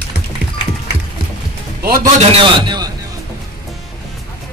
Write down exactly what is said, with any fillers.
बहुत बहुत धन्यवाद।